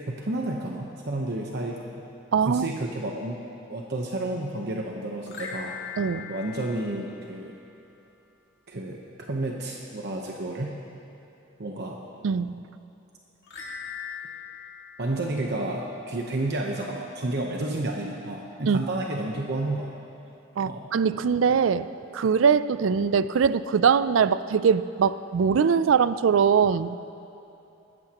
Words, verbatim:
더 편하달까? 사람들 사이가 아, 굳이 그렇게 막 엄- 어떤 새로운 관계를 만들어서 내가 응. 완전히 그, 그 commit 뭐라 하지 그거를 뭔가 응. 완전히 걔가 그게 된 게 아니잖아. 관계가 맺어진 게 아니니까 그냥 응. 간단하게 넘기고 하는 거야. 아, 어, 아니, 근데, 그래도 되는데, 그래도 그 다음날 막 되게 막 모르는 사람처럼